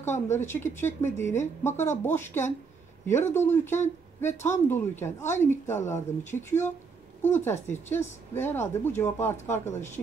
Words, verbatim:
rakamları çekip çekmediğini, makara boşken, yarı doluyken ve tam doluyken aynı miktarlarda mı çekiyor? Bunu test edeceğiz ve herhalde bu cevap artık arkadaş için